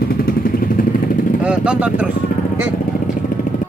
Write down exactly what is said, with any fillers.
uh, tonton terus, oke okay?